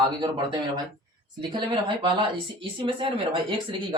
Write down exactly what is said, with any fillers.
आगे की ओर बढ़ते हैं मेरे भाई। लिखा ले मेरा भाई पहला इसी इसी में से है मेरा भाई एक्स लिखिएगा,